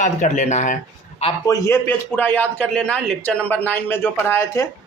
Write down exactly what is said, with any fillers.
याद कर लेना है आपको, ये पेज पूरा याद कर लेना है। लेक्चर नंबर नाइन में जो पढ़ाए थे